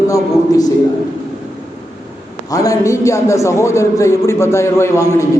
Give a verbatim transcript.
பூர்த்தி செய்யறாங்க. ஆனா நீங்க அந்த சகோதரத்தை எப்படி பத்தாயிரம் ரூபாய் வாங்கினீங்க?